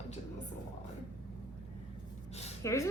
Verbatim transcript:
Acıtmasın falan. Here's